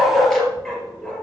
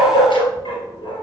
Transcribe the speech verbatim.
(no speech)